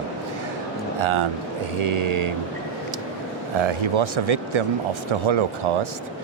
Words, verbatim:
And he, uh, he was a victim of the Holocaust.